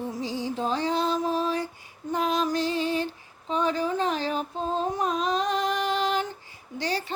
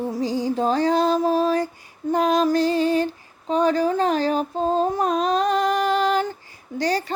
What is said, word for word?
তুমি দয়াময় নামের করুণায় অপমান দেখা